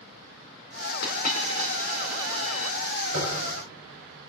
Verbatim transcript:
(no speech)